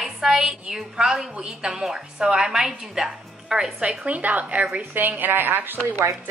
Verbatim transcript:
eyesight, you probably will eat them more. So I might do that. Alright, so I cleaned out everything and I actually wiped it